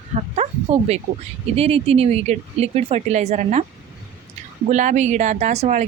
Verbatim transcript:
ಹಾಕ್ತಾ ಹೋಗಬೇಕು. ಇದೇ ರೀತಿ ನೀವು ಈಗ ಲಿಕ್ವಿಡ್ ಫರ್ಟಿಲೈಸರನ್ನು ಗುಲಾಬಿ ಗಿಡ, ದಾಸವಾಳ